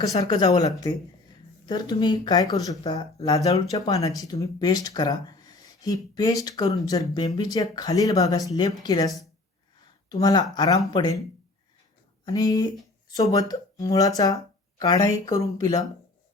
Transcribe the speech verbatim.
सारखं जावं लागते, तर तुम्ही काय करू शकता, लाजाळूच्या पानाची तुम्ही पेस्ट करा. ही पेस्ट करून जर बेंबीच्या खालील भागास लेप केल्यास तुम्हाला आराम पडेल. आणि सोबत मुळाचा काढाही करून पिला